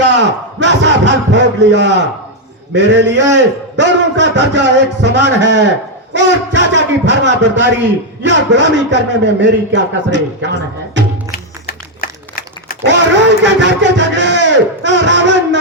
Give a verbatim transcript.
वैसा फल भोग लिया। मेरे लिए दोनों का दर्जा एक समान है और चाचा की फरमा बरदारी या गुलामी करने में मेरी क्या कसरे जान है। और उनके घर के झगड़े रावण